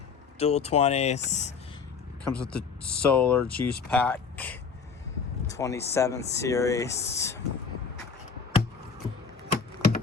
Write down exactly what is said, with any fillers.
dual twenties. Comes with the solar juice pack. twenty-seven series.